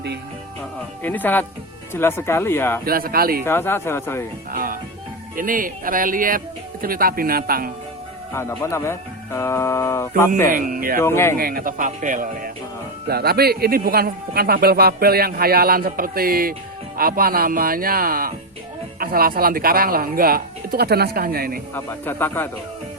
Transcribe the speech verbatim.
Uh, uh. Ini sangat jelas sekali ya. Jelas sekali. Sangat sangat jelas sekali. Uh, ini relief cerita binatang. Ah, apa namanya? Uh, dongeng, ya, dongeng. dongeng atau fabel ya. Uh. Nah, tapi ini bukan bukan fabel-fabel yang hayalan seperti apa namanya asal-asalan dikarang lah, enggak. Itu ada naskahnya ini. Apa? Jataka itu?